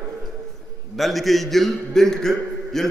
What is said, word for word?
daal di koy jël dénk ka